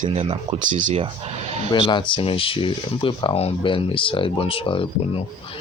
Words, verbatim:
n'a cotisé. Belle la team monsieur, on prépare une belle message, bonne soirée pour nous.